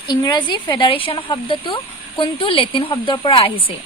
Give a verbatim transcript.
ইংৰাজী ফেডাৰেশ্যন শব্দটো কোনটো লেটিন শব্দৰ পৰা আহিছে